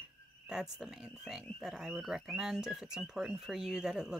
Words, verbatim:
That's the main thing that I would recommend. If it's important for you that it looks